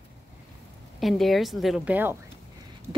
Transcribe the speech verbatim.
And there's little Belle.